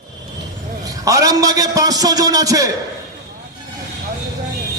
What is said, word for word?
আরামবাগে পাঁচশো জন আছে।